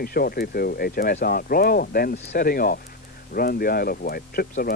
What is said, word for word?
Shortly to H M S Ark Royal, then setting off round the Isle of Wight. Trips around